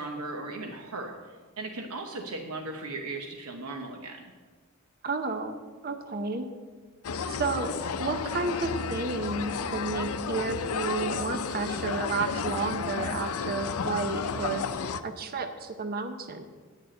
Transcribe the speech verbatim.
stronger or even hurt. And it can also take longer for your ears to feel normal again. Oh, okay. So, what kinds of things can make ear pain or pressure last longer after a flight or a trip to the mountains?